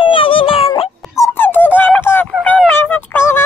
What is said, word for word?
lagi dong. Itu dia anak aku kan maksud kue